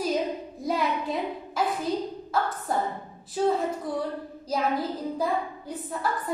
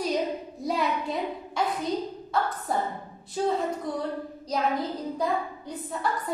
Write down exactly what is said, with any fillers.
لكن أخي أقصر. شو حتكون؟ يعني أنت لسه أقصر